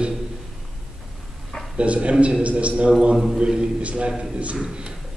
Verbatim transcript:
there's emptiness, there's no one really, it's like, it's,